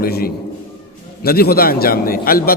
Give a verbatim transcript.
نہ دی خدا انجام دیں البتہ